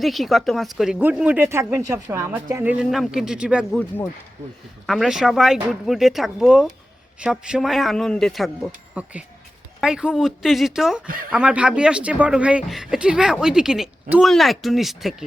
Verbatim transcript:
দেখি কত মাছ করি। গুড মুডে থাকবেন সবসময়। আমার চ্যানেলের নাম কিন্তু টিবা গুড মুড। আমরা সবাই গুড মুডে থাকবো, সবসময় আনন্দে থাকবো। ওকে, ভাই খুব উত্তেজিত। আমার ভাবি আসছে, বড় ভাই টিবা ওই দিকে নেই, তুল না একটু নিচ থেকে।